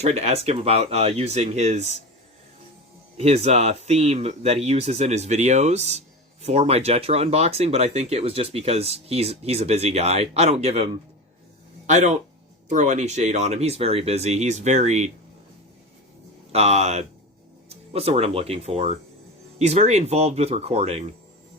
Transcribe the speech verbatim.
tried to ask him about uh, using his his uh, theme that he uses in his videos for my Jetra unboxing, but I think it was just because he's he's a busy guy. I don't give him... I don't throw any shade on him. He's very busy. He's very... Uh, what's the word I'm looking for? He's very involved with recording.